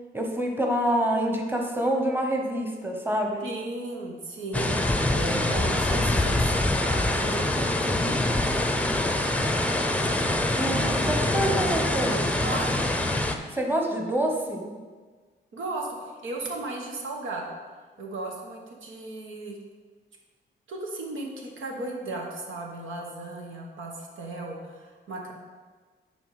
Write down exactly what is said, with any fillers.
eu fui pela indicação de uma revista, sabe? Sim, sim. É, não sei se você pretende É, eu só te perguntar uma coisa. Fale. Você gosta de doce? Gosto. Eu sou mais de salgado. Eu gosto muito de tudo assim, meio que carboidrato, sabe? Lasanha, pastel, macarrão.